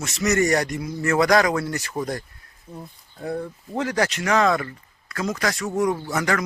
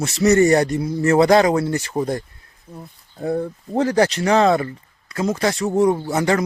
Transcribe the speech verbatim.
مثمرې یا د میوهداره ونې نشي ښودی. ولې دا چنار که موږ تاسې وګورو اندړ